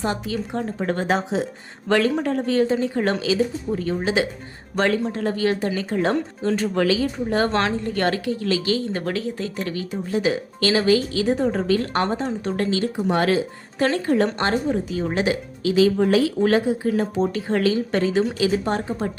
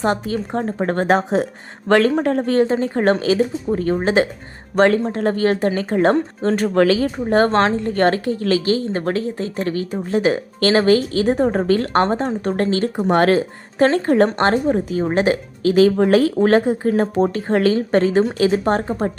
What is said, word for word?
சாத்தியம் காணப்படுவதாக வளிமண்டலவியல் திணைக்களம் எதிர்ப்பு கூறியுள்ளது. வளிமண்டலவியல் திணைக்களம் இன்று வெளியிட்டுள்ள வானிலை அறிக்கையிலேயே இந்த விடயத்தை தெரிவித்துள்ளது. எனவே இது தொடர்பில் அவதானத்துடன் இருக்குமாறு திணைக்களம் அறிவுறுத்தியுள்ளது. இதேவேளை உலக கிண்ண போட்டிகளில் பெரிதும் எதிர்பார்க்கப்பட்ட